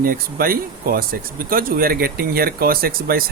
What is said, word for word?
x by cos x, because we are getting here cos x by